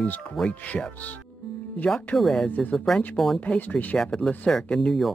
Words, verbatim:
These great chefs. Jacques Torres is a French-born pastry chef at Le Cirque in New York.